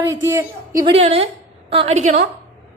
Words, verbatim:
ഇവിടെയാണ്. ആ അടിക്കണോ?